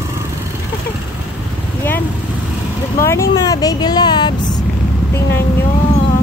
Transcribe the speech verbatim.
Yan. Good morning mga baby loves. Tingnan nyo.